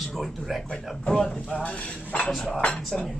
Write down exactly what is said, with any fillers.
going to record abroad, di ba? Tapos, uh, minsan